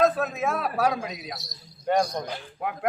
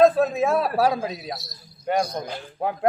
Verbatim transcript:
சொல்றியா பாடம் படிக்கிறியா? பேர் சொல்றேன்.